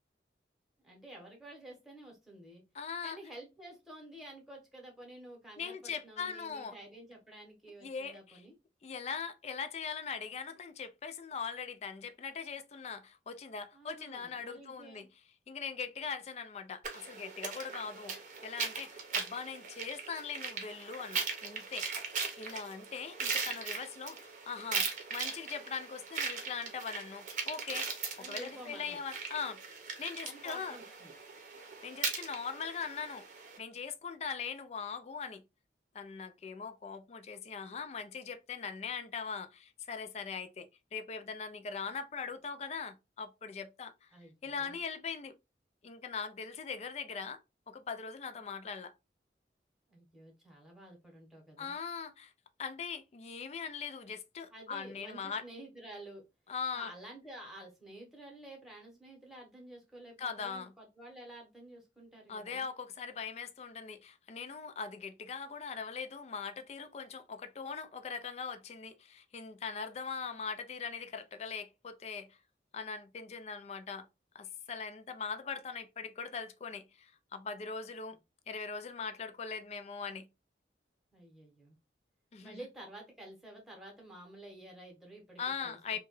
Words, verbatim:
అంటే ఎవరికి వాళ్ళు చేస్తేనే వస్తుంది. కానీ హెల్ప్ చేస్తోంది అనుకోవచ్చు కదా! పోనీ నువ్వు నేను చెప్పాను. ధైర్యం చెప్పడానికి వచ్చిందా పోనీ? ఎలా ఎలా చేయాలని అడిగాను. తను చెప్పేసింది ఆల్రెడీ. తను చెప్పినట్టే చేస్తున్నా. వచ్చిందా? ఆ! వచ్చిందా? అని అడుగుతూ గ్రేటే. ఉంది. ఇంక నేను గట్టిగా అరిచాననమాట. అసలు గట్టిగా కూడా కాదు. ఎలా అంటే, "అబ్బా! నేను చేస్తానులే నువ్వు వెళ్ళు" అన్నా. ఇంతే. ఇలా అంటే ఇంక తను రివర్స్‌లో ఆహా! మంచిగా చెప్పడానికొస్తే నువ్వు ఇట్లా అంటావా నన్ను? ఓకే. అని ఒకవేళ నువ్వు ఫీల్ వెళ్ళిపోమన్నావు. అయ్యావా ఆ! నేను అని జస్ట్ కోపం వచ్చింది. నేను జస్ట్ నార్మల్‌గా అన్నాను. "నేను చేసుకుంటాలే నువ్వు ఆగు" అని. తను నాకేమో కోపమొచ్చేసి, "ఆహా! మంచిగా చెప్తే నన్నే అంటావా? సరే, సరే అయితే. రేపు ఏదన్నా నీకు రానప్పుడు అడుగుతావు కదా! అప్పుడు జెప్తా." ఇలా అయ్యో! అని ఎళ్ళిపోయింది. ఇంక నాకు తెలిసి దగ్గర దగ్గర ఒక పది రోజులు నాతో మాట్లాడల. అయ్యో! చాలా బాధపడుంటావు ఆ! కదా! అంటే ఏమి అనలేదు. జస్ట్ అది ఆహ్, నేను మంచి మాట్ స్నేహితురాలు. ఆ! ఆ! అలాంటి ఆ స్నేహితురాలులే ప్రాణ స్నేహితులే అర్థం చేసుకోలేకపోతే కదా! ఇంక కొత్త వాళ్ళు ఎలా అర్థం చేసుకుంటారు అదే గదా! ఒక్కొక్కసారి భయమేస్తూ ఉంటుంది. నేను అది గట్టిగా కూడా అరవలేదు. మాట తీరు కొంచెం ఒక టోన్ ఒక రకంగా వచ్చింది. ఇంత అనర్థమా ఆ మాట తీరు అనేది కరెక్ట్‌గా లేకపోతే అని అనిపించిందనమాట. అస్సలు ఎంత బాధపడతానో ఇప్పటికి కూడా తలుచుకొని. ఆ పది రోజులు, ఇరవై రోజులు మాట్లాడుకోలేదు మేము అని. అయ్యయ్యో! మళ్ళీ తర్వాత కలిసావా? తర్వాత మామూలయ్యారా ఇద్దరు? ఆ! ఇప్పటికి అయి కలుస్తారా?